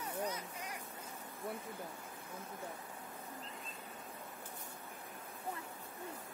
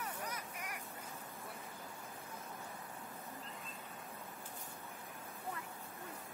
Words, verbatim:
One to that. One to that.